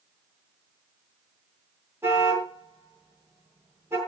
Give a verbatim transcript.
(no speech)